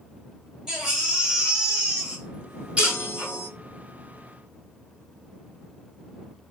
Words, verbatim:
(no speech)